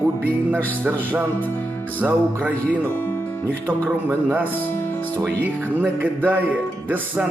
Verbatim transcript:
У бій наш сержант за Україну, ніхто кроме нас своїх не кидає, десант